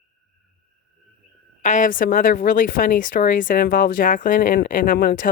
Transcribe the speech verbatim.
I have some other really funny stories that involve Jacqueline, and, and I'm going to tell